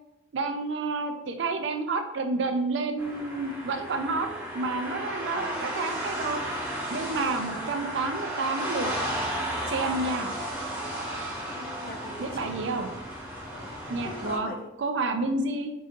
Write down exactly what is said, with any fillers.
đang ờ, chị thấy đang hot rình rình lên, vẫn còn hot mà nó nó cả tháng đấy thôi, nhưng mà một trăm tám mươi tám lượt xem nha. Biết bài gì không? Nhạc của cô Hòa Minzy.